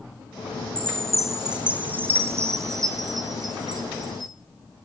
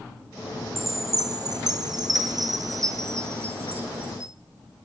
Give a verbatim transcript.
(no speech)